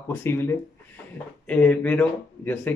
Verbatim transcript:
posible, eh, pero yo sé